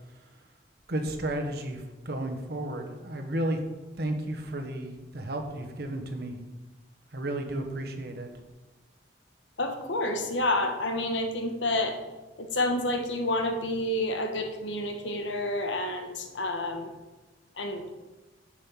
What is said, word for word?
good strategy going forward. I really thank you for the, the help you've given to me. I really do appreciate it. Of course, yeah. I mean, I think that it sounds like you want to be a good communicator and um, and